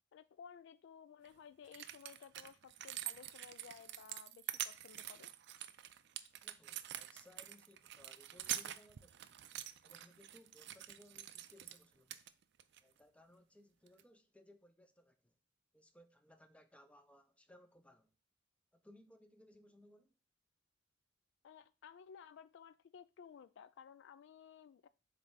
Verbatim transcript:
মানে কোন ঋতু মনে হয় যে এই সময়টা তোমার সবচেয়ে ভালো সময় যায় বা বেশি পছন্দ করো? দেখো এক্সাইটিং কি রিপোর্ট দিতে হবে তখন কিন্তু বর্ষা থেকে আমি শীতকে বেশি পছন্দ করি। তার কারণ হচ্ছে কি বলতো শীতের যে পরিবেশটা থাকে বিশেষ করে ঠান্ডা ঠান্ডা একটা আবহাওয়া সেটা আমার খুব ভালো। আর তুমি কোন ঋতুকে বেশি পছন্দ করো? আহ, আমি না আবার তোমার থেকে একটু উল্টা, কারণ আমি